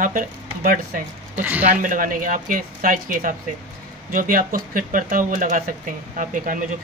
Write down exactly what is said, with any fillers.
यहाँ पर बड्स हैं कुछ कान में लगाने के, आपके साइज के हिसाब से जो भी आपको फिट पड़ता है वो लगा सकते हैं। आपके कान में जो